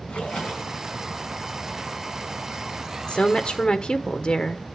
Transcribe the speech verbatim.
So much for my pupil, dear.